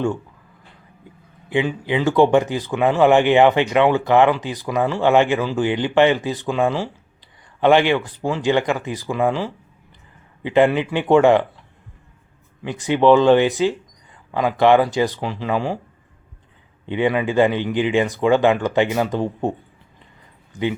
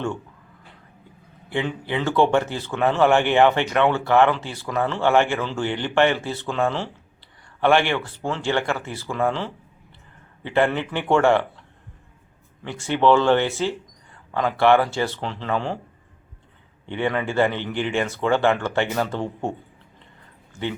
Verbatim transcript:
ఎండు కొబ్బరి తీసుకున్నాను, అలాగే యాభై గ్రాములు కారం తీసుకున్నాను, అలాగే రెండు ఎల్లిపాయలు తీసుకున్నాను, అలాగే ఒక స్పూన్ జీలకర్ర తీసుకున్నాను. వీటన్నిటిని కూడా మిక్సీ బౌల్లో వేసి మనం కారం చేసుకుంటున్నాము. ఇదేనండి దాని ఇంగ్రీడియంట్స్ కూడా. దాంట్లో తగినంత ఉప్పు, దీని